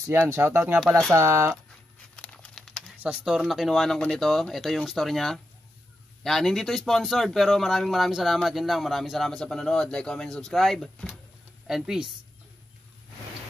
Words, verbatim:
Yan, shoutout nga pala sa sa store na kinuhanan ko nito. Ito yung store niya. Yan, hindi to sponsored pero maraming maraming salamat. Yun lang, maraming salamat sa panonood. Like, comment, subscribe, and peace.